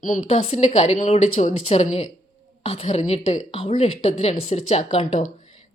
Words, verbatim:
മുംതാസിൻ്റെ കാര്യങ്ങളോട് ചോദിച്ചറിഞ്ഞ് അതറിഞ്ഞിട്ട് അവളുടെ ഇഷ്ടത്തിനനുസരിച്ചാക്കാം കേട്ടോ.